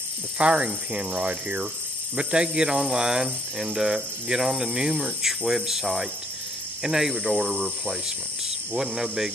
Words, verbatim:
the firing pin right here. But they get online and uh, get on the Numrich website and they would order replacements. Wasn't no big